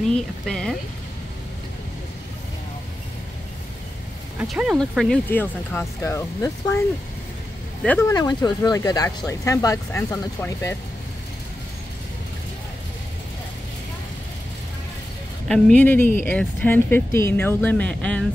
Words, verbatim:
event. I'm trying to look for new deals in Costco. This one, the other one I went to was really good actually. ten bucks, ends on the twenty-fifth. Immunity is ten fifty, no limit, ends